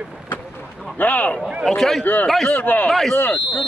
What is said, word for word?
Now. Okay. Good. Nice. Good, Rob. Nice. Good. Good.